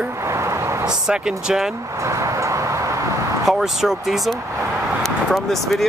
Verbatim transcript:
second gen Power Stroke diesel from this video.